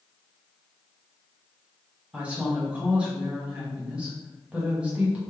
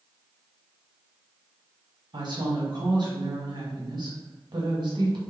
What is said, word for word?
I saw no cause for their unhappiness, but I was deeply